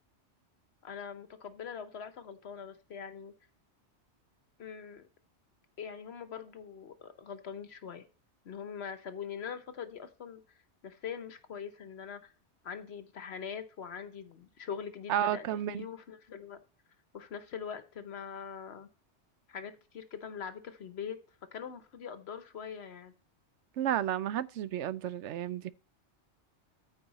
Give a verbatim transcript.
انا متقبلة لو طلعت غلطانة، بس يعني مم، يعني هم برضو غلطانين شوية ان هم سابوني، ان انا الفترة دي اصلا نفسيا مش كويسة، ان انا عندي امتحانات وعندي شغل جديد اه بدأت فيه، كملي. وفي نفس الوقت وفي نفس الوقت ما حاجات كتير كده ملعبكة في البيت، فكانوا المفروض يقدروا شوية يعني. لا لا، ما حدش بيقدر الايام دي.